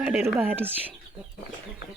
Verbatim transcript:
गाडीରୁ ବାହାରିଛି।